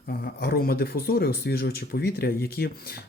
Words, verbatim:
аромадифузори, освіжувачі повітря, які